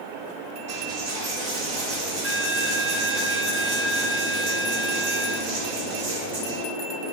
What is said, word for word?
(no speech)